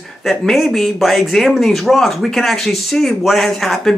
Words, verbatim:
that maybe by examining these rocks we can actually see what has happened